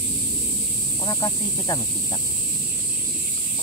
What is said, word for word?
お腹空いてたの聞いた。